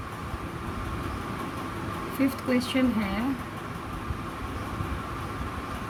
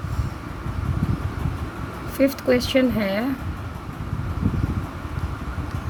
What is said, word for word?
fifth question है,